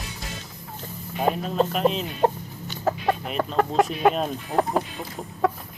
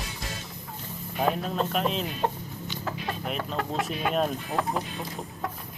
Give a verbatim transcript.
Kain lang ng kain. Kahit naubusin nyo yan. Hop, hop, hop, hop.